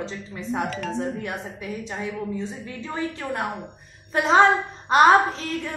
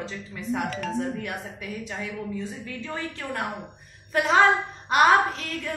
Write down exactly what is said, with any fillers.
Project में साथ नजर भी आ सकते हैं, चाहे वो म्यूजिक वीडियो ही क्यों ना हो। फिलहाल आप एक